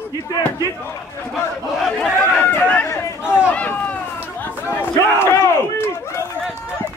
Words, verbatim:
Get there, get. Go! Go!